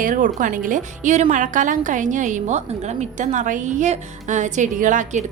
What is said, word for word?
Care കൊടുക്കുകയാണെങ്കിൽ ഈ ഒരു മഴക്കാലം കഴിഞ്ഞ് കഴിയുമ്പോൾ നിങ്ങളുടെ മിറ്റം നിറയെ ചെടികളാക്കി എടുക്കും.